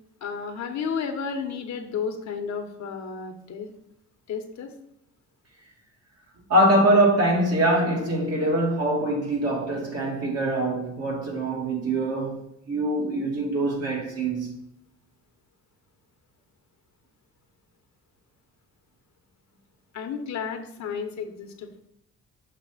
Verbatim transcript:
Uh, have you ever needed those kind of uh, te- tests? A couple of times, yeah, it's incredible how quickly doctors can figure out what's wrong with you, you using those vaccines. I'm glad science exists